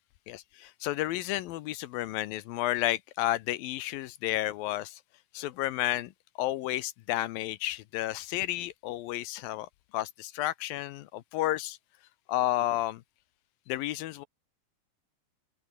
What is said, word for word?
Yes. So the recent movie Superman is more like uh, the issues there was Superman always damage the city, always uh, cause destruction. Of course, um, the reasons